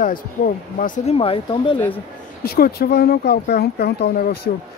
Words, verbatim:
Pô, massa demais, então beleza. Escuta, deixa eu fazer um carro, perguntar um negócio.